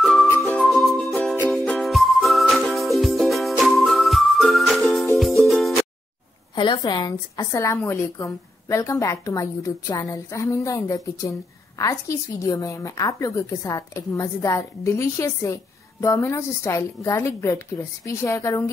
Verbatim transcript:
Hello friends, अस्सलामुअलैकुम। Welcome back to my YouTube channel फहमिंदा in the kitchen. आज की इस वीडियो में मैं आप लोगों के साथ एक मजेदार डिलीशियस से डोमिनोज स्टाइल गार्लिक ब्रेड की रेसिपी शेयर करूंगी।